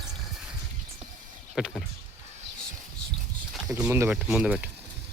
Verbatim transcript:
పెట్టుకోండి ఇట్లా ముందు పెట్టు ముందు పెట్టు